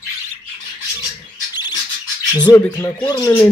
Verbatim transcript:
Зобик накормленный.